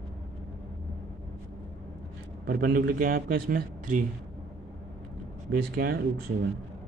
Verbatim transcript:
Perpendicular क्या है आपका इसमें थ्री, बेस क्या है रूट सेवन।